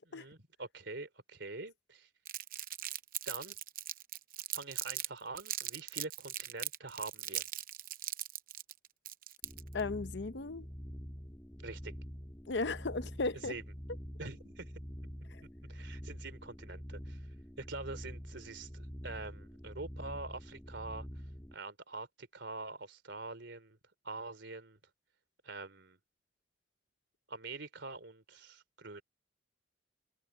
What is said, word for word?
Mhm. Okay, okay. Dann fange ich einfach an. Wie viele Kontinente haben wir? Ähm, sieben? Richtig. Ja, okay. Sieben. Es sind sieben Kontinente. Ich glaube, das sind, es ist ähm, Europa, Afrika, äh, Antarktika, Australien, Asien, ähm, Amerika und Grönland.